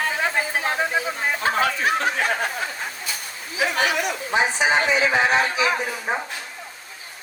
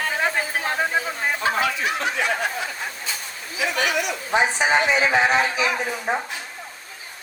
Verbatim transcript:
വത്സല പേര് വേറെ ആർക്കെങ്കിലും ഉണ്ടോ?